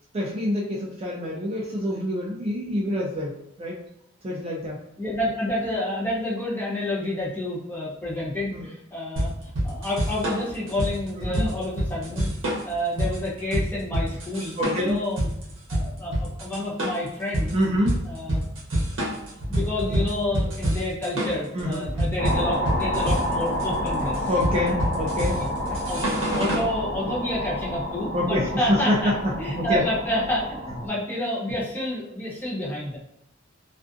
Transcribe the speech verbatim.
especially in the case of child marriage. It's a social evil, e- evil as well, right? So it's like that. Yeah, that, uh, that, uh, that's a good analogy that you uh, presented. Hmm. Uh, I, I was just recalling uh, all of a sudden, uh, there was a case in my school. You Okay. know, uh, uh, one of my friends, Mm-hmm. uh, because you know, in their culture, uh, Mm-hmm. there is a lot, there's a lot more openness. Okay. Okay. Although, although we are catching up too, but Okay. uh, Okay. but uh, but you know, we are still we are still behind them.